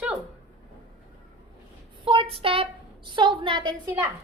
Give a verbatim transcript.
two. Fourth step, solve natin sila.